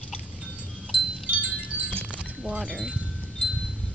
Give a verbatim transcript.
Water.